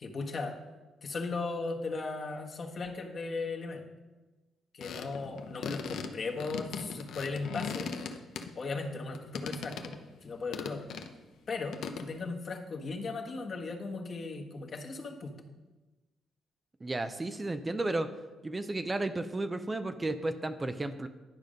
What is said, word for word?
que pucha, que son los de la, son flankers de Elemental, que no, no me los compré por, por el envase, obviamente no me los compré por el frasco, sino por el olor, pero que tengan un frasco bien llamativo en realidad como que, como que hace que sumen puntos. Ya, sí, sí te entiendo, pero yo pienso que claro, hay perfume y perfume porque después están, por ejemplo,